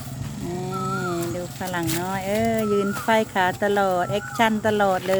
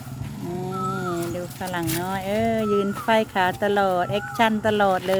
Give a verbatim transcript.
นี่ดูฝรั่งน้อยเออยืนไฟขาตลอดแอคชั่นตลอดเลย